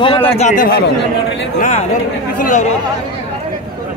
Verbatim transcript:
যাতে ভালো না পিছনে যাও।